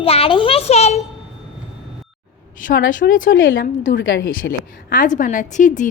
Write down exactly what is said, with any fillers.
গাড়ি হেসেল। সরাসরি চলে এলাম দুর্গার হেসেলে। আজ বানাচ্ছি